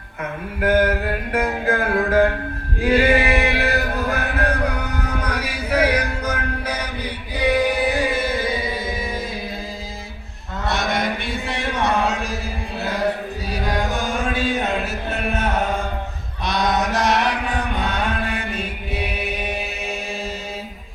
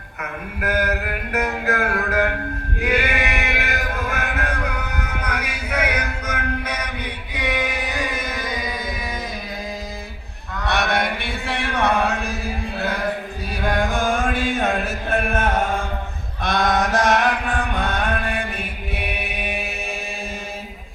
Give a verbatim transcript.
அண்டரண்டங்களுடன் அதிசயம் கொண்ட மிக்கே அவன் இசை வாழுகின்ற சிவகோடிகளுக்கெல்லாம் ஆதாரணமான